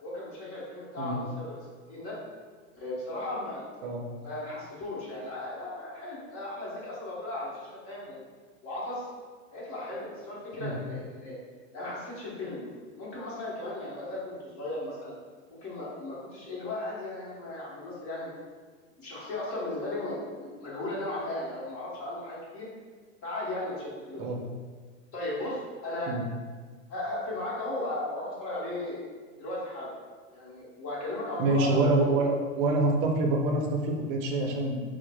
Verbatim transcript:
هو كان مش فاكر الفيلم بتاع مم. سيفن ستين ده. آه، بصراحه ما اه. ما ما حسيتوش يعني. آه، حلو، آه، احمد زكي اصلا لو طلع على الشاشه فاهم و- وعطس هيطلع حلو. بس هو الفكره ان مم. ان انا ما حسيتش الفيلم. ممكن مثلا كمان يعني وقتها كنت صغير مثلا، ممكن ما, ما كنتش ايه اللي هو عادي يعني ما عبد الناصر يعني الشخصيه اصلا بالنسبه لي م- مجهوله نوعا ما يعني، او ما اعرفش عنه حاجات كتير، فعادي يعني بتشد دلوقتي. اه. طيب بص انا مم. ه- هقفل معاك اهو وه- وهروح اتفرج عليه دلوقتي حالا يعني، وهكلمك على طول ماشي. وانا اقول لك. وانا وانا هخطف لي بقى، وانا هخطف لي كوبايه شاي عشان